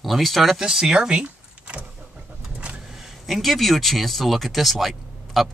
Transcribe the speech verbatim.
Let me start up this C R V and give you a chance to look at this light up